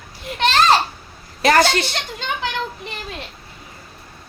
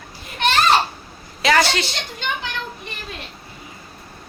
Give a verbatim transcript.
हे आशिष